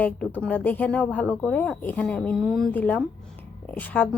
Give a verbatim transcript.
একটু তোমরা দেখে নাও ভালো করে। এখানে আমি নুন দিলাম, স্বাদ